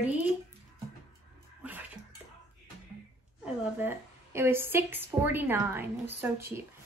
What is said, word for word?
Ready? What if I try? I love it. It was six forty-nine. It was so cheap.